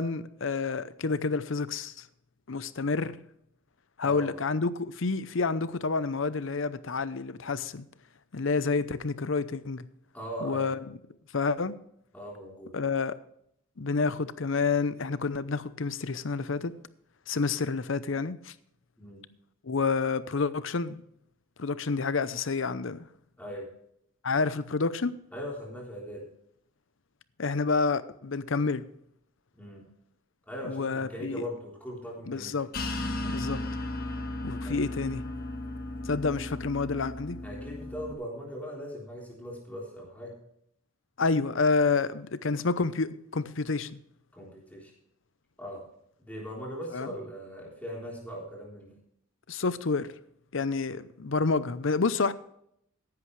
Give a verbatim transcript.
آه، كده كده الفيزيكس مستمر. هقول لك عندكم في في عندكم طبعا المواد اللي هي بتعلي اللي بتحسن، اللي هي زي تكنيكال رايتنج اه و ايوه. فاهم. اه موجود. آه، بناخد كمان، احنا كنا بناخد كيمستري السنة اللي فاتت، السمستر اللي فات يعني. مم. وبرودكشن، برودكشن دي حاجة أساسية عندنا. ايوه. عارف البرودكشن؟ ايوه خدناها في اعدادي. احنا بقى بنكمله. مم. ايوه عشان انت ميكانيكا وفي، برضه الكور بتاعكم ميكانيكا. بالظبط، بالظبط. وفي ايه تاني؟ تصدق مش فاكر المواد اللي عندي. اكيد بتاخد برمجه بقى، لازم حاجه سي بلس بلس او حاجه. ايوه، آه كان اسمها كومبيوتيشن. كومبيتيشن. اه دي برمجه بس ولا فيها ماس بقى وكلام من ده؟ سوفت وير يعني، برمجه. بص، هو